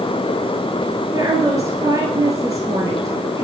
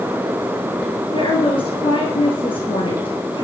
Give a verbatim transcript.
There are those five misses for it.